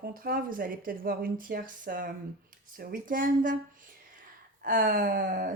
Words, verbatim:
contrat. Vous allez peut-être voir une tierce euh, ce week-end. Euh,